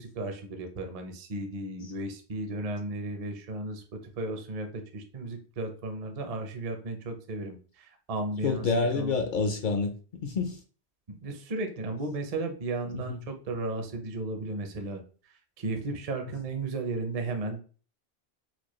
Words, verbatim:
müzik arşivleri yaparım. Hani C D, U S B dönemleri ve şu anda Spotify olsun veyahut da çeşitli müzik platformlarında arşiv yapmayı çok severim. Çok Ambiyansıyla değerli bir olur. alışkanlık. E, sürekli yani bu mesela bir yandan çok da rahatsız edici olabiliyor mesela. Keyifli bir şarkının en güzel yerinde hemen